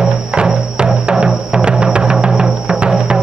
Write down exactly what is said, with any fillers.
(no speech)